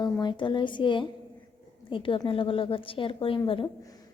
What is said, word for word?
মই তো লৈছোৱে, এইটো আপোনালোকৰ লগত শ্বেয়াৰ কৰিম বাৰু।